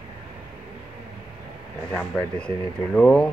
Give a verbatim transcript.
Ya, sampai di sini dulu.